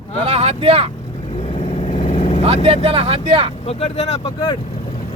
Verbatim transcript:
त्याला हात द्या, हात द्या, त्याला हात द्या. पकड दे ना, पकड.